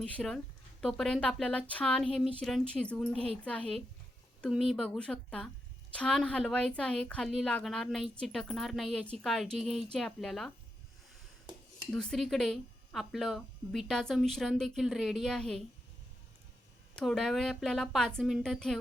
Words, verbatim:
मिश्रण. तोपर्यंत आपल्याला छान हे मिश्रण शिजवून घ्यायचं आहे. तुम्ही बघू शकता छान हलवायचं आहे, खाली लागणार नाही, चिटकणार नाही याची काळजी घ्यायची आहे आपल्याला. दुसरीकडे आपलं बीटाचं मिश्रण देखील रेडी आहे. थोड्या वेळ आपल्याला पाच मिनटं ठेव